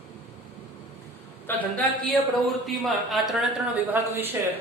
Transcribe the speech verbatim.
તો ધંધાકીય પ્રવૃત્તિમાં આ ત્રણે ત્રણ વિભાગ વિશે